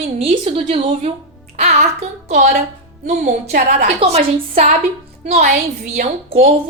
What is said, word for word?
no início do dilúvio, a arca ancora no Monte Ararat. E como a gente sabe, Noé envia um corvo